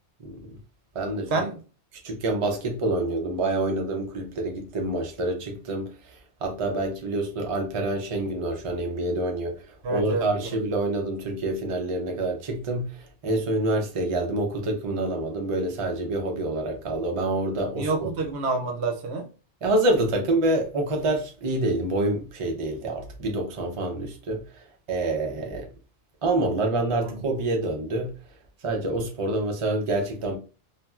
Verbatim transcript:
Ben de Sen? çok küçükken basketbol oynuyordum. Bayağı oynadım, kulüplere gittim, maçlara çıktım. Hatta belki biliyorsunuz Alperen Şengün var şu an N B A'de oynuyor. Evet, Ona evet, karşı bile oynadım. Türkiye finallerine kadar çıktım. En son üniversiteye geldim. Okul takımını alamadım. Böyle sadece bir hobi olarak kaldı. Ben orada o Niye okul takımına almadılar seni? ya hazırdı takım ve o kadar iyi değildim. Boyum şey değildi artık. bir doksan falan üstü. Ee, Almadılar. Ben de artık hobiye döndü. Sadece o sporda mesela gerçekten